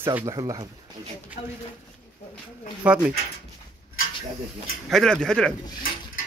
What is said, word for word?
استعرض لحظة لحظة. فاطمي. حيدر العبدي حيدر العبدي.